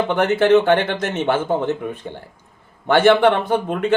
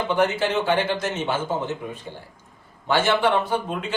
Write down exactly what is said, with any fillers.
पदाधिकारी व कार्यकर्त्यांनी भाजपामध्ये प्रवेश केला आहे. माजी आमदार रामप्रसाद बोर्डीकर